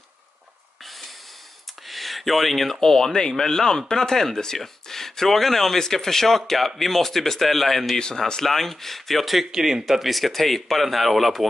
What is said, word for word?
Jag har ingen aning, men lamporna tändes ju. Frågan är om vi ska försöka. Vi måste beställa en ny sån här slang. För jag tycker inte att vi ska tejpa den här och hålla på